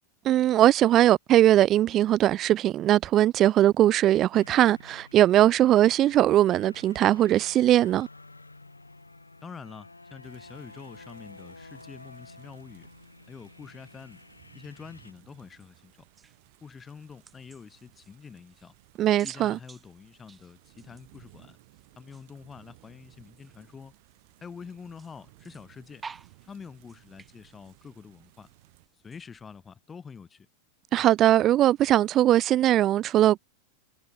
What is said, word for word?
嗯，我喜欢有配乐的音频和短视频，那图文结合的故事也会看。有没有适合新手入门的平台或者系列呢？当然了，像这个小宇宙上面的《世界莫名其妙物语》，还有故事 F M 一些专题呢，都很适合新手。故事生动，那也有一些情景的音效。没 B 站错。还有抖音上的奇谈故事馆，他们用动画来还原一些民间传说。还有微信公众号“知晓世界”，他们用故事来介绍各国的文化，随时刷的话都很有趣。好的，如果不想错过新内容，除了